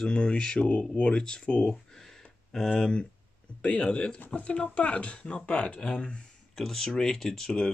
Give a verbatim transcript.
I'm not really sure what it's for. Um, but you know, they're, they're not bad, not bad. Um, got the serrated sort of